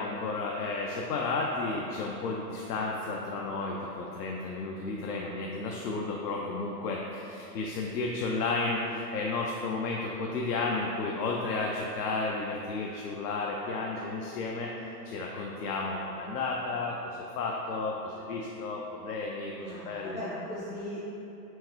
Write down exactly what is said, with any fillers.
ancora eh, separati, c'è un po' di distanza tra noi, tipo trenta minuti di treno, niente di assurdo, però comunque il sentirci online è il nostro momento quotidiano in cui oltre a cercare di divertirci, urlare, piangere insieme, ci raccontiamo come è andata, cosa hai fatto, cosa hai visto, problemi, cose belle.